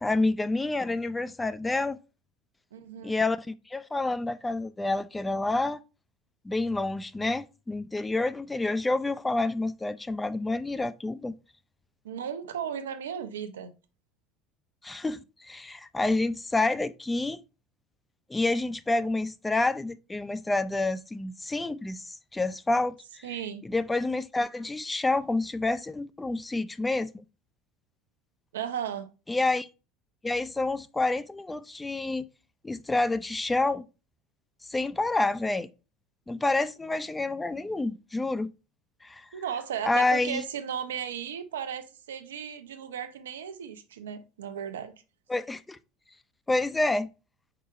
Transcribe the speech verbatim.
a amiga minha, era aniversário dela, uhum. e ela vivia falando da casa dela, que era lá bem longe, né? No interior do interior. Você já ouviu falar de uma cidade chamada Maniratuba? Nunca ouvi na minha vida. A gente sai daqui e a gente pega uma estrada, uma estrada assim, simples, de asfalto, Sim. e depois uma estrada de chão, como se estivesse indo por um sítio mesmo. Aham. E aí, e aí são uns quarenta minutos de estrada de chão sem parar, velho. Não parece que não vai chegar em lugar nenhum, juro. Nossa, até Aí, porque esse nome aí parece ser de, de lugar que nem existe, né? Na verdade. pois é.